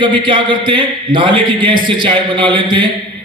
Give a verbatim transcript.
कभी क्या करते हैं, नाले की गैस से चाय बना लेते हैं।